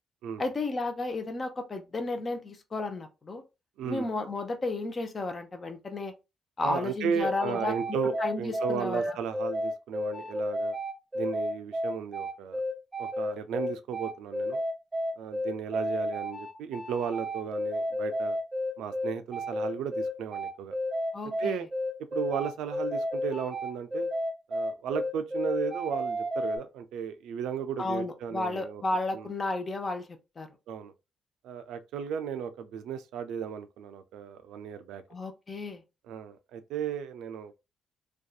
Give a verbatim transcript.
హ్మ్. అయితే ఇలాగా ఏదన్నా ఒక పెద్ద నిర్ణయం తీసుకోవాలన్నప్పుడు మీ హ్మ్. మొ మొదట ఏం చేసేవారంటే వెంటనే ఆ! అంటే ఆలోచించారా? లేదా ఆహ్, ఇంట్లో, కొంచెం టైం ఇంట్లో వాళ్ళ తీసుకునేవారా? సలహాలు తీసుకునేవాడిని. ఎలాగా దీన్ని ఈ విషయం ఉంది. ఒక, ఒక నిర్ణయం తీసుకోబోతున్నాను నేను. ఆహ్, దీన్ని ఎలా జేయాలి అని జెప్పి ఇంట్లో వాళ్ళతో గాని, బయట మా స్నేహితుల సలహాలు గూడా తీసుకునేవాడిని ఎక్కువగా. అంటే ఓకే. ఇప్పుడు వాళ్ళ సలహాలు తీసుకుంటే ఎలా ఉంటుందంటే ఆహ్, వాళ్ళకి తోచినదేదో వాళ్ళు జెప్తారు గదా! అంటే ఈ విధంగా గూడా అవును. జేయొచ్చు అని వాళ్ళ ఒక హ్మ్. వాళ్ళకున్న ఐడియా వాళ్ళు చెప్తారు. అవును. ఆహ్, యాక్చువల్‌గా నేను ఒక బిజినెస్ స్టార్ట్ చేద్దాం అనుకున్నాను ఒక 1 ఇయర్ బ్యాక్. ఓకే. ఆ! అయితే నేను